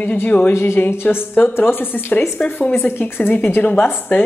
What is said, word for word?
No vídeo de hoje, gente, eu, eu trouxe esses três perfumes aqui que vocês me pediram bastante.